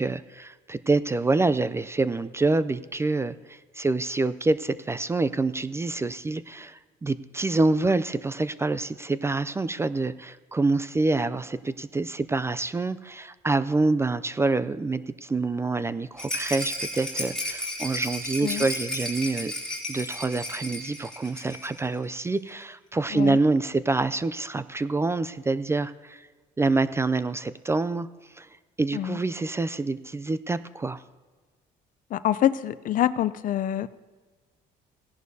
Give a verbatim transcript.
Heu, peut-être, heu, voilà, j'avais fait mon job et que, heu, c'est aussi OK de cette façon et comme tu dis, c'est aussi l des petits envols. C'est pour ça que je parle aussi de séparation, tu vois? De commencer à avoir cette petite séparation avant, ben, tu vois, le mettre des petits moments à la micro crèche peut-être, heu, en janvier, tu vois? Oui. J'ai déjà mis, heu, deux trois après-midi pour commencer à le préparer aussi, pour Oui. finalement une séparation qui sera plus grande, c'est-à-dire la maternelle en septembre et du coup, Mmh. oui, c'est ça, c'est des petites étapes, quoi. Bah, en fait, heu, là, quand, heu